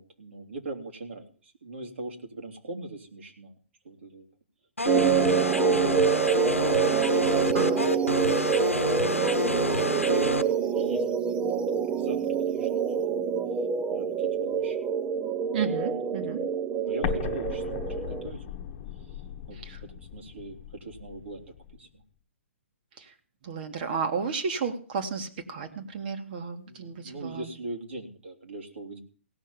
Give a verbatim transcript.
Ну, мне прям очень нравилось. Но из-за того, что это прям с комнатой совмещено, что вот это... Хочу снова блендер купить себе. Блендер. А овощи еще классно запекать, например, в- где-нибудь Ну, в... если где-нибудь, да, определяешь слово где.